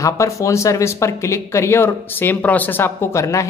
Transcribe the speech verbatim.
यहाँ पर phone service पर क्लिक करिए और सेम प्रोसेस आपको करना है।